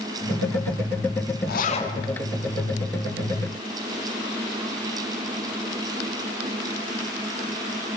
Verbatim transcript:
(no speech)